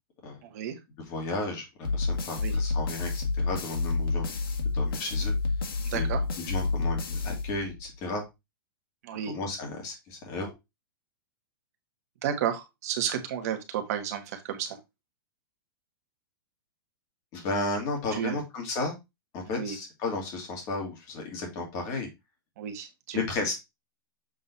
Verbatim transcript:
heu, Oui, de voyage, la personne part oui, sans rien et cetera, demande même aux gens de dormir chez eux et d'accord, les gens comment ils l'accueillent et cetera. Pour oui, moi, c'est un c'est c'est un héros. d'accord. Ce serait ton rêve, toi, par exemple, faire comme ça? Ben, non, pas Tu vraiment comme ça. En fait, oui, c'est pas dans ce sens-là où je faisais exactement pareil, oui, mais tu presque.